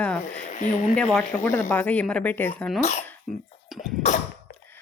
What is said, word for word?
ఈ ఉండే వాటర్ కూడా బాగా ఎమరబెట్టేసాను.